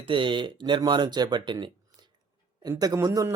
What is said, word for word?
అయితే నిర్మాణం చేపట్టింది. ఇంతకు ముందు ఉన్న